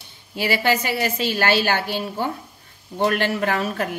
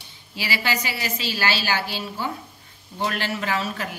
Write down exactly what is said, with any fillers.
ये देखो ऐसे ऐसे हिला हिला के इनको गोल्डन ब्राउन कर